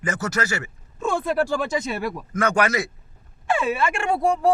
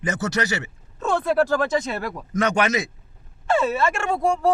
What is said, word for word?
le khotho shebe ro se ka taba tša shebe kwa nakwane eh a ke re bo